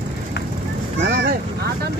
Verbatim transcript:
Mana, Teh?